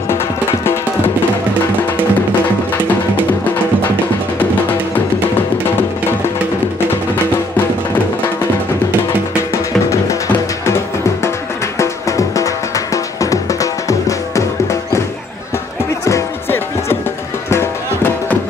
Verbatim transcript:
पीछे पीछे पीछे